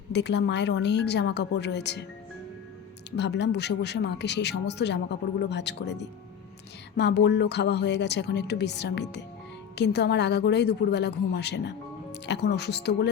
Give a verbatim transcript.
দেখলাম মায়ের অনেক জামা কাপড় রয়েছে। ভাবলাম বসে বসে মাকে সেই সমস্ত জামা কাপড়গুলো ভাঁজ করে দিই। মা বলল খাওয়া হয়ে গেছে, এখন একটু বিশ্রাম নিতে, কিন্তু আমার আগাগোড়াই দুপুরবেলা ঘুম আসে না। এখন অসুস্থ বলে